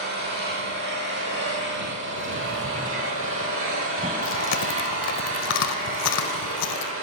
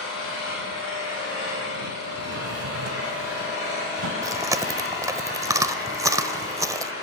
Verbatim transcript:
(no speech)